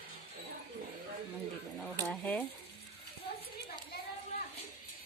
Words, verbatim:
मंदिर बना हुआ है।